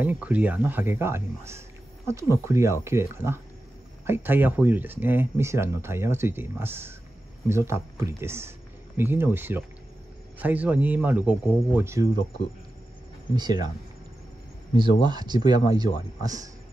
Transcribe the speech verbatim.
にクリアのハゲがあります。後のクリアは綺麗かな。はい、タイヤホイールですね。ミシュランのタイヤがついています。溝たっぷりです。右の後ろ。サイズはにまるご ごごいちろく。ミシュラン。溝ははちぶ山以上あります。